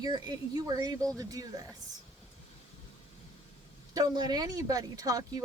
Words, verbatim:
you're, you were able to do this. Don't let anybody talk you